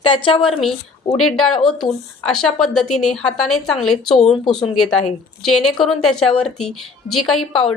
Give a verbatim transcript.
त्याच्यावर मी उडीद डाळ ओतून अशा पद्धतीने हाताने चांगले चोळून पुसून घेत आहे, जेणेकरून त्याच्यावरती जी काही पावडर